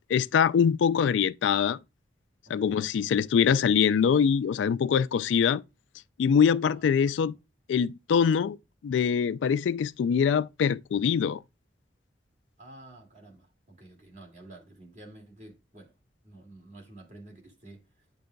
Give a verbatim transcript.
está un poco agrietada, o sea, como si se le estuviera saliendo y, o sea, un poco descosida. Y muy aparte de eso, el tono de, parece que estuviera percudido. Ah, caramba. Ok, ok. No, ni hablar. Definitivamente, bueno, no, no es una prenda que esté